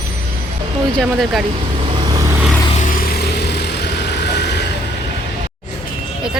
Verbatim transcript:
ওই যে আমাদের গাড়ি।